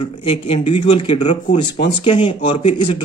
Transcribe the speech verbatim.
एक इंडिविजुअल के ड्रग को रिस्पॉन्स क्या है और फिर इस